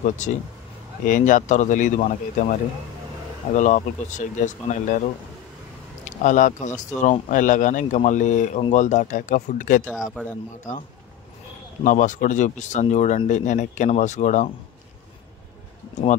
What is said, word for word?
వచ్చి ఏం చేస్తారో తెలియదు మనకైతే. మరి అక్కడ లోపలికి వచ్చి చెక్ చేసుకొని వెళ్ళారు. అలా కాస్త దూరం వెళ్ళగానే ఇంకా మళ్ళీ ఒంగోలు దాటాక ఫుడ్కి అయితే ఆపాడు అనమాట. నా బస్సు కూడా చూపిస్తాను చూడండి, నేను ఎక్కిన బస్సు కూడా.